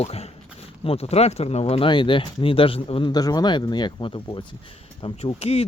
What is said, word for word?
мототракторна, вона йде, не навіть вона йде не як в мотоблоці. Там чулки